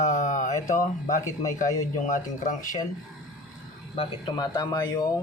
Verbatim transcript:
Uh, ito, bakit may kayod yung ating crankshaft? Bakit tumatama yung